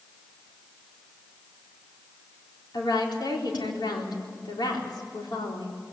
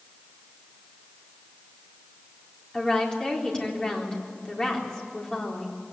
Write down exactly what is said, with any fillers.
Arrived there he turned round. The rats were following.